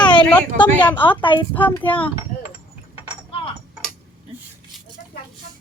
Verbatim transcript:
รสต้มยำอ๋อไตเพิ่มเที่ยง